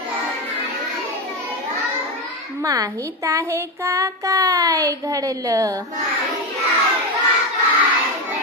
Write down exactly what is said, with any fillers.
माहित आहे का काय घडलं?